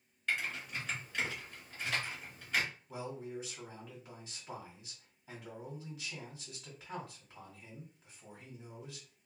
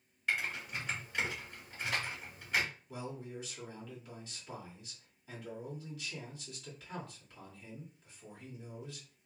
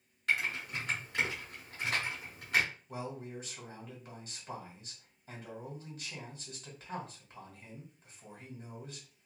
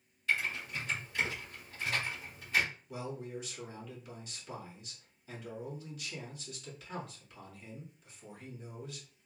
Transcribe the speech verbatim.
Well, we are surrounded by spies, and our only chance is to pounce upon him before he knows